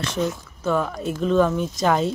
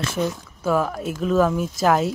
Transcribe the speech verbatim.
আসুক, তো এগুলো আমি চাই।